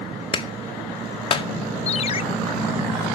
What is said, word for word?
(no speech)